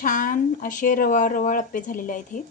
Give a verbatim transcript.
छान असे रवाळ रवाळ अप्पे झालेले आहेत हे.